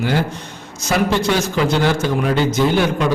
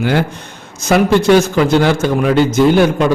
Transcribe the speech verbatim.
Sun pictures கொஞ்ச நேரத்துக்கு முன்னாடி ஜெயிலர் படம்